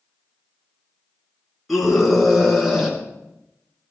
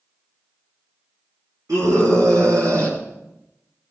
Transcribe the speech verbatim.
Ugh.